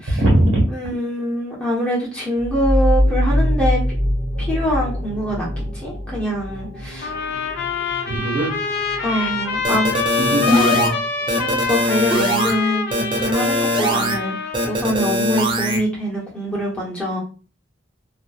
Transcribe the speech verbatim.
음, 아무래도 진급을 하는데 피, 필요한 공부가 낫겠지? 그냥, 공부를? 어, 아무, 그거 관련 연구를 하는 것보다는 우선은 업무에 도움이 되는 공부를 먼저